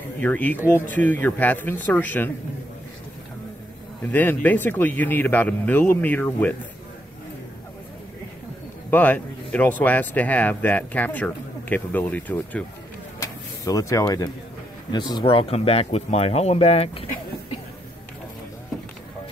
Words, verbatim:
you're equal to your path of insertion. And then basically you need about a millimeter width. But it also has to have that capture capability to it too. So let's see how I did. This is where I'll come back with my Hollenbeck.